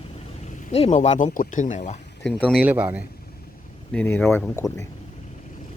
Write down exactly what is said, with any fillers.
นี่เมื่อวานผมขุดถึงไหนวะถึงตรงนี้หรือเปล่าเนี่ยนี่นี่รอยผมขุดนี่